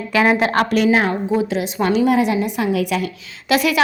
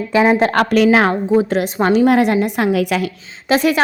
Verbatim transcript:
त्यानंतर आपले नाव, गोत्र स्वामी महाराजांना सांगायचं आहे. तसेच